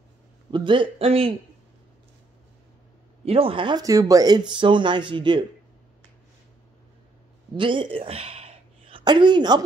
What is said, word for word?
But this, I mean, you don't have to, but it's so nice you do. This, I didn't even upload